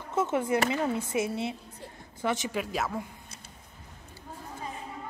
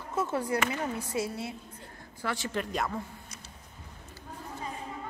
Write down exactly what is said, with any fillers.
Così almeno mi segni, se no ci perdiamo.